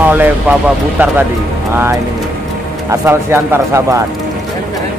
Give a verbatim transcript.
oleh Bapak Butar tadi. Nah ini asal Siantar sahabat.